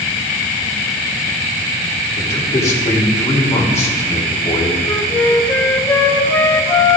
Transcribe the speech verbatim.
It took basically three months to make the voyage.